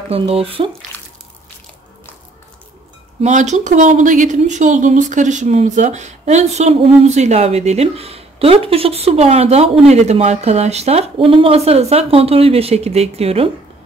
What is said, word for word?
aklında olsun. Macun kıvamına getirmiş olduğumuz karışımımıza en son unumuzu ilave edelim. dört buçuk su bardağı un eledim arkadaşlar. Unumu azar azar kontrollü bir şekilde ekliyorum.